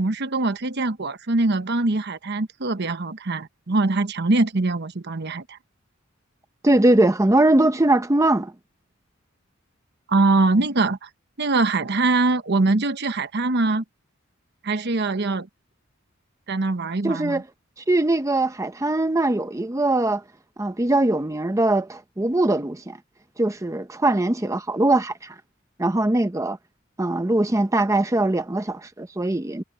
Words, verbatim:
同事跟我推荐过，说那个邦迪海滩特别好看，然后他强烈推荐我去邦迪海滩。对对对，很多人都去那儿冲浪了。哦，那个那个海滩，我们就去海滩吗？还是要要在那儿玩一玩呢？就是去那个海滩那儿有一个呃比较有名儿的徒步的路线，就是串联起了好多个海滩，然后那个呃路线大概是要两个小时，所以